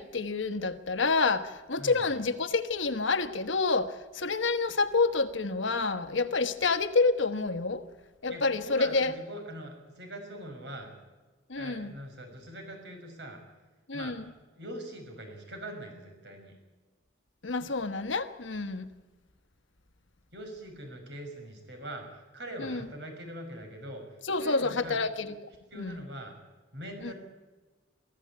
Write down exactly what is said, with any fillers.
っていうんだったら、もちろん自己責任もあるけど、それなりのサポートっていうのはやっぱりしてあげてると思うよ。やっぱりそれで、僕はあの生活保護は、うん、あのさ、どちらかというとさ、うん、まあ養子とかには引っかかんないよ絶対に。まあそうだね。うん。ヨッシー君のケースにしては、彼は働けるわけだけど、うん、そうそうそう、働ける。必要なのは、うん、メンタル